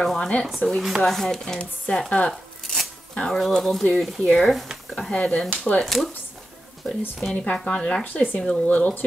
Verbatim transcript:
on it, so we can go ahead and set up our little dude here. Go ahead and put, whoops, put his fanny pack on. It actually seems a little too